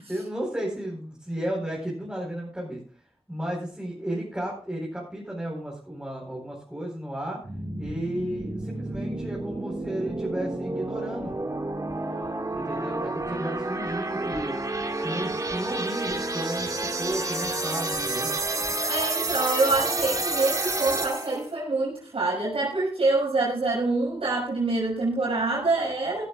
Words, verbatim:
Eu não sei se, se é ou não é, que do nada vem na minha cabeça. Mas assim, ele, cap, ele capta, né, algumas, uma, algumas coisas no ar e simplesmente é como se ele estivesse ignorando. Entendeu? É como se ele estivesse fingindo. É, então, eu achei que esse ponto a série foi muito falha. Até porque o zero zero um da primeira temporada era